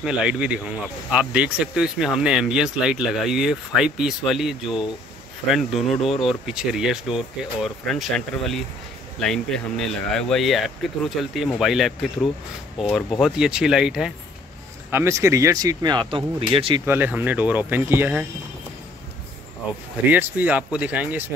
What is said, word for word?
मैं लाइट भी दिखाऊंगा आपको। आप देख सकते हो इसमें हमने एम्बियंस लाइट लगाई हुई है फाइव पीस वाली, जो फ्रंट दोनों डोर और पीछे रियर डोर के और फ्रंट सेंटर वाली लाइन पे हमने लगाया हुआ है। ये ऐप के थ्रू चलती है, मोबाइल ऐप के थ्रू, और बहुत ही अच्छी लाइट है। अब मैं इसके रियर सीट में आता हूँ। रियर सीट वाले हमने डोर ओपन किया है और रियर्स भी आपको दिखाएंगे। इसमें